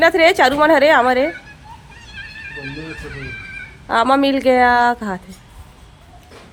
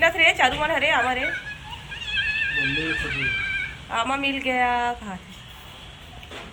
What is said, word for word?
नाथ रे चारू मन हरे हमारे आमा मिल गया कहा थे।